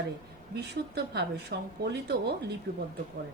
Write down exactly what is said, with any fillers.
বিশুদ্ধভাবে সংকলিত ও লিপিবদ্ধ করেন।